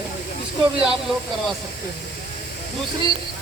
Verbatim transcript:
इसको भी आप लोग करवा सकते हैं। दूसरी